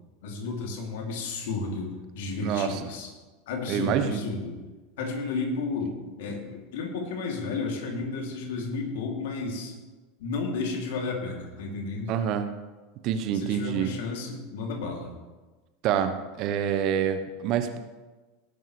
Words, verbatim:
As lutas são um absurdo Nossa, divertidas. eu Absurdo, imagino. absurdo. Radmil Olipo, é, ele é um pouquinho mais velho, acho que o anime deve ser de dois mil e pouco, mas não deixa de valer a pena, tá entendendo? Aham, entendi, Se você tiver uma entendi. chance, manda bala. Tá, é... mas